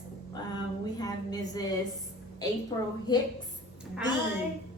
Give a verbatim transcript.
Um, we have Missus April Hicks. Hi.